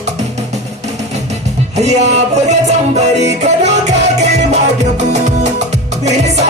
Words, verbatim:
Ya buga tambari ka doka kai ma dubu.